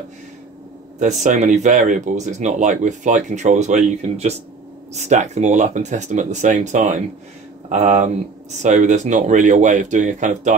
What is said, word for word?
there's so many variables. It's not like with flight controllers where you can just stack them all up and test them at the same time. Um, so there's not really a way of doing a kind of